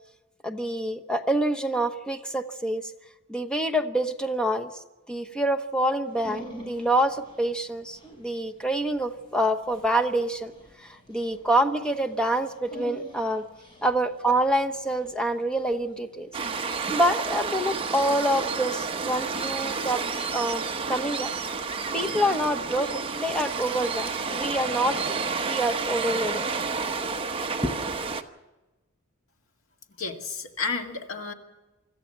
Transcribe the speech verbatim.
The uh, illusion of quick success, the weight of digital noise, the fear of falling behind, the loss of patience, the craving of, uh, for validation, the complicated dance between uh, our online selves and real identities. But uh, beneath all of this, one thing kept uh, coming up. People are not broken, they are overwhelmed. We are not weak, we are overloaded. Yes, and uh,